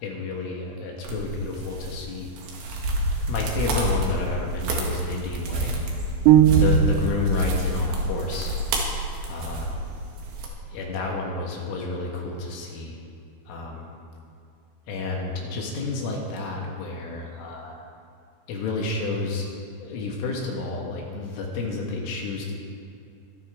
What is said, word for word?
it really, it's really beautiful to see. My favorite one that I've ever been to is an Indian wedding. The, the groom rides in on a horse. Uh, and that one was, was really cool to see. Um, and just things like that where uh, it really shows you, first of all, like the things that they choose